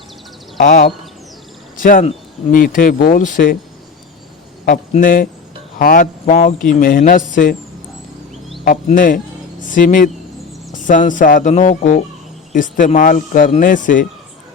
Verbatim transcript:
आप चंद मीठे बोल से, अपने हाथ पांव की मेहनत से, अपने सीमित संसाधनों को इस्तेमाल करने से